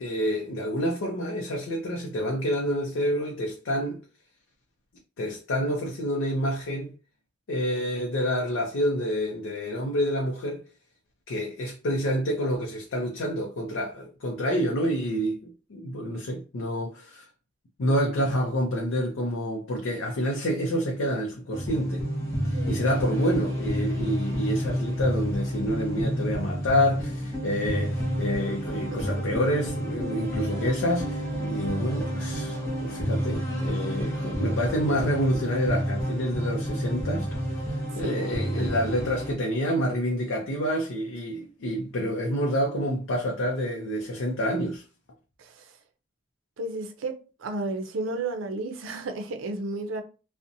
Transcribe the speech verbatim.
eh, de alguna forma esas letras se te van quedando en el cerebro y te están, te están ofreciendo una imagen eh, de la relación de- del hombre y de la mujer que es precisamente con lo que se está luchando contra, contra ello, ¿no? Y pues, no sé, no, no alcanza a comprender cómo, porque al final se- eso se queda en el subconsciente y se da por bueno. Y, y- y esas letras donde si no eres mía te voy a matar, eh, eh, y cosas peores, eh, incluso que esas. Y digo, bueno, pues fíjate, eh, me parecen más revolucionarias las canciones de los sesenta, Sí, eh, las letras que tenía, más reivindicativas, y, y- y- pero hemos dado como un paso atrás de, de sesenta años. pues es que, a ver, si uno lo analiza, es muy raro.